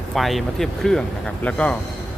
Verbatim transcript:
ไฟมาเทียบเครื่องนะครับแล้วก็